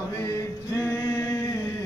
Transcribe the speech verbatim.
Amen.